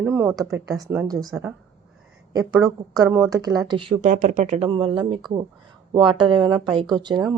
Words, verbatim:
నేను మూత పెట్టేస్తున్నాను చూసారా. ఎప్పుడో కుక్కర్ మూతకి ఇలా టిష్యూ పేపర్ పెట్టడం వల్ల మీకు వాటర్ ఏమైనా పైకి వచ్చినా